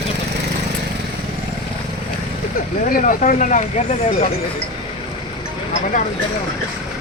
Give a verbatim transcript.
నేను వస్తా ఉన్నా గేట్